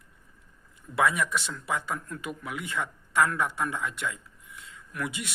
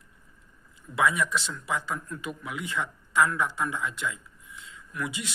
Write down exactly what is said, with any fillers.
banyak kesempatan untuk melihat tanda-tanda ajaib, mujizat